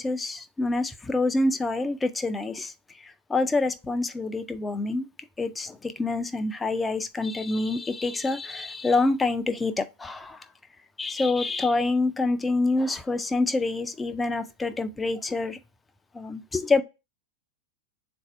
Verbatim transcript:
is known as frozen soil rich in ice. Also responds slowly to warming. Its thickness and high ice content mean it takes a long time to heat up. So thawing continues for centuries even after temperature um, step